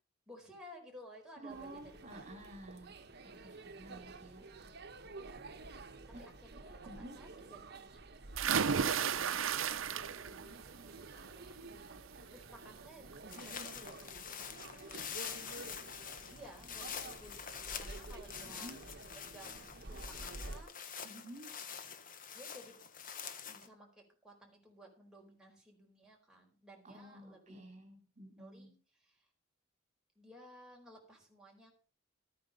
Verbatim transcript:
bosnya gitu loh, itu adalah bagian dari Oh, peran. heeh. Tapi akhirnya apa sakit dan kesepakatannya iya, kalau dia kalau dia udah berpakaian, dia jadi bisa pakai kekuatan itu buat mendominasi dunia kan, dan dia Oh, oke. lebih Mhm. ngeli, dia ngelepas semuanya